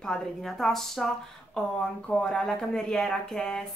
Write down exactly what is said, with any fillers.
padre di Natasha, ho ancora la cameriera che